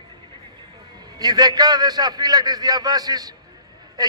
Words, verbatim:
Οι δεκάδες αφύλακτες διαβάσεις